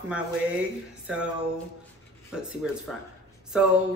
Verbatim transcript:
my wig. So let's see where's front. So